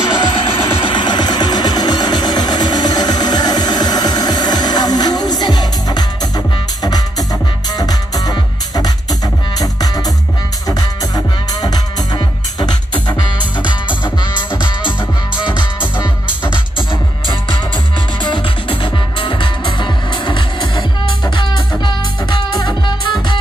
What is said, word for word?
(no speech)